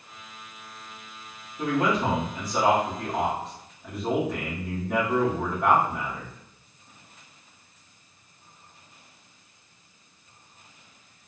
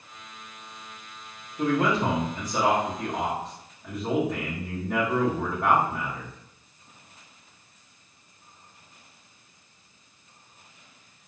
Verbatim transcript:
So he went home and set off with the ox, and his old dame knew never a word about the matter.